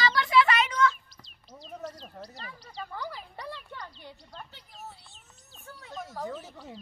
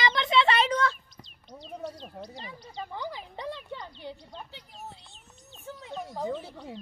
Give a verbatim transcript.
बराबर से साइड हुआ वो उधर लगे तो साइड के ना माओ इंडा लग गया आगे से बात क्यों इसमें